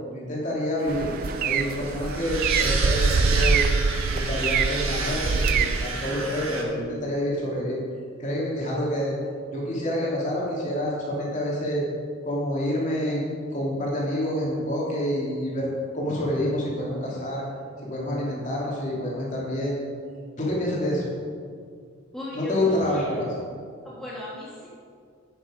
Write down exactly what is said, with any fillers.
Intentaría vivir. Hay personas que intentaría vivir, sobrevivir. Creo que es algo que yo quisiera que pasara, quisiera solamente a veces como irme con un par de amigos en un bosque y, y ver cómo sobrevivimos, si podemos cazar, si podemos alimentarnos, si podemos estar bien. ¿Tú qué piensas de eso? Uy, ¿No te yo gustan las creo, aventuras? bueno, a mí sí